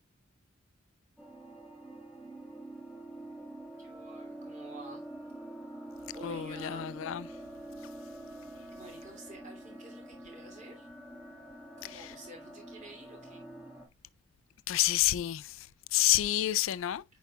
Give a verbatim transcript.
Oh, la verdad. Marica, ¿usted al fin qué es lo que quiere hacer? ¿Como usted al fin se quiere ir o qué? Pues sí, sí. Sí, usted no.